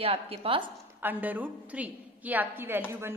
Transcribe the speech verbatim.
ये आपके पास under root three, ये आपकी वैल्यू बन